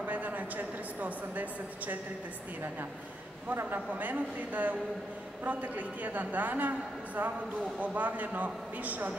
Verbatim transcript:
Provedeno je četiristo osamdeset četiri testiranja. Moram napomenuti da je u proteklih tjedan dana u Zavodu obavljeno više od